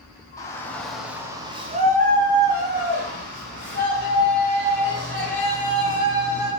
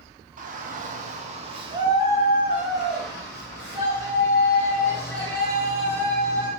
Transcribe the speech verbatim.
(no speech)